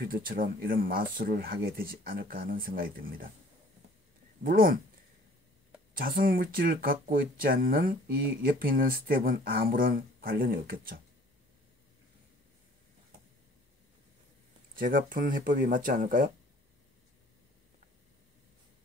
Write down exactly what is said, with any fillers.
그리스도처럼 이런 마술을 하게 되지 않을까 하는 생각이 듭니다. 물론 자성물질을 갖고 있지 않는 이 옆에 있는 스텝은 아무런 관련이 없겠죠. 제가 푼 해법이 맞지 않을까요?